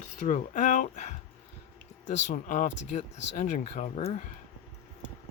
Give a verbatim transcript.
throw out. Get this one off to get this engine cover.